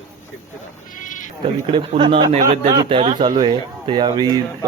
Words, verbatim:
तर इकडे पुन्हा नैवेद्याची तयारी चालू आहे. तर यावेळी